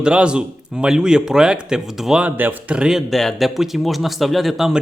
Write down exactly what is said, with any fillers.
Одразу малює проекти в два де, в три де, де потім можна вставляти там